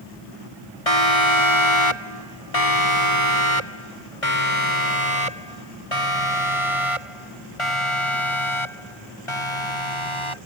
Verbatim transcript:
(no speech)